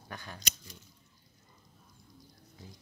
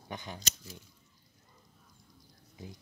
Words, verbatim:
นะคะนี่